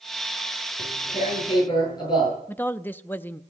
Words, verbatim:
Karen Haber above. But all of this was in